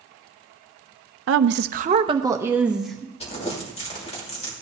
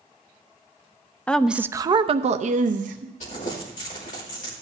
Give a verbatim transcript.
Oh, Missus Carbuncle is